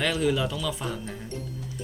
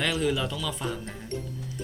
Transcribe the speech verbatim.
นั่นก็คือเราต้องมาฟาร์มนะ